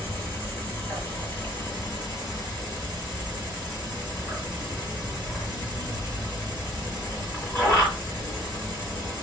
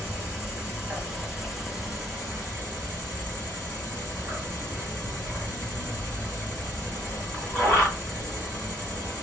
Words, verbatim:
(no speech)